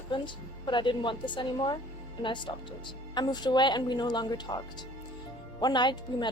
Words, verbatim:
But I didn't want this anymore, and I stopped it. I moved away and we no longer talked. One night we met